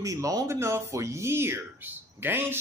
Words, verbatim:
me long enough for years. Gang